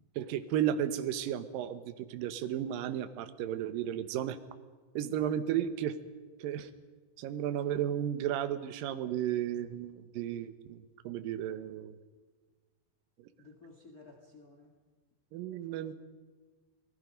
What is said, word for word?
Perché quella penso che sia un po' di tutti gli esseri umani, a parte, voglio dire, le zone estremamente ricche che sembrano avere un grado, diciamo, di, di come dire, Di considerazione. mm,